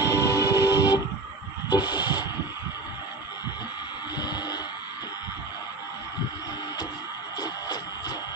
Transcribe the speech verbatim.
(no speech)